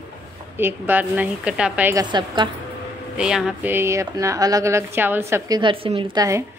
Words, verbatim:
एक बार नहीं कटा पाएगा सबका, तो यहाँ पे ये अपना अलग अलग चावल सबके घर से मिलता है।